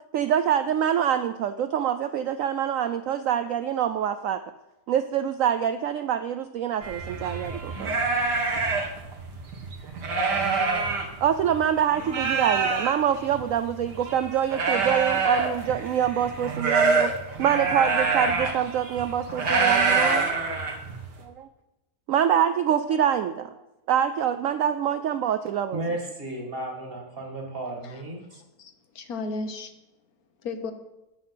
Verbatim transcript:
پیدا کرده من و امینتاج، دو تا مافیا پیدا کرده من و امینتاج زرگری ناموفق. نصف روز زرگری کردیم، بقیه روز دیگه نتونستیم زرگری بکنیم. آتیلا من به هر کی بگی رای میدم. من مافیا بودم روزی گفتم جای تو جای امین جا میام بازپرسی میام بیرون. من تارگت کردی گفتم جات میام بازپرسی میام بیرون. من به هر کی گفتی رای میدم. به هر کی من دست مایکم با آتیلا بود. مرسی ممنونم خانم پارمی. چالش بگو.